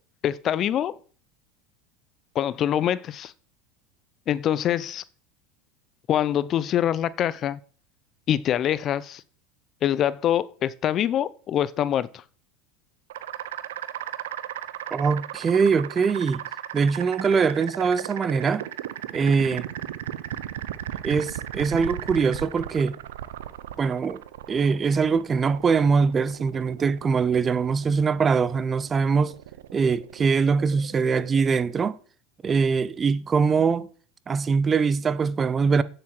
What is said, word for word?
está vivo cuando tú lo metes. Entonces, cuando tú cierras la caja y te alejas, ¿el gato está vivo o está muerto? Ok, ok. De hecho, nunca lo había pensado de esta manera. Eh, es, es algo curioso porque, bueno, eh, es algo que no podemos ver, simplemente como le llamamos, es una paradoja, no sabemos eh, qué es lo que sucede allí dentro eh, y cómo a simple vista pues podemos ver.